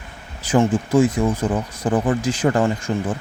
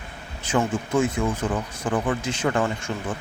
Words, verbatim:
সংযুক্ত হয়েছে ও সড়ক সড়কের দৃশ্যটা অনেক সুন্দর।